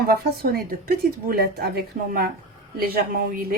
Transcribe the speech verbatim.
On va façonner de petites boulettes avec nos mains légèrement huilées.